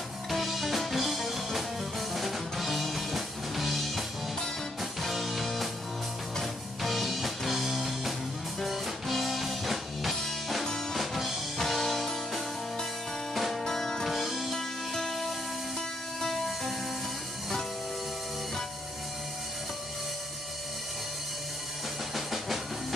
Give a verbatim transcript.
(no speech)